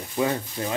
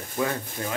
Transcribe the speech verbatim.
Después se va.